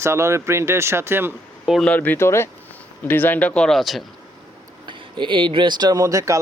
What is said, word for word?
সালোয়ারের প্রিন্টের সাথে ওড়নার ভিতরে ডিজাইনটা করা আছে। এই ড্রেসটার মধ্যে